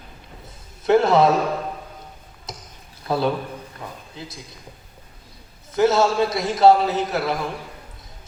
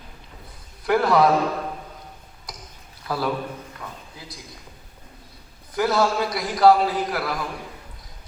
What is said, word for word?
फिलहाल हेलो हाँ ये ठीक है। फिलहाल मैं कहीं काम नहीं कर रहा हूँ।